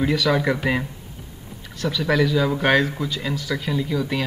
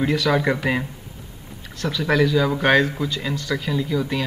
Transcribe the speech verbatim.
Video start करते हैं। सबसे पहले जो है वो गाइस कुछ इंस्ट्रक्शन लिखी होती हैं